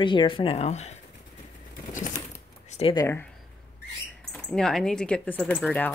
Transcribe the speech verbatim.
here for now. Just stay there. No, I need to get this other bird out.